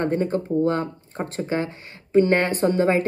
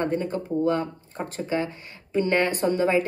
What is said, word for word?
അതിനൊക്കെ പോവാം കുറച്ചൊക്കെ. പിന്നെ സ്വന്തമായിട്ട്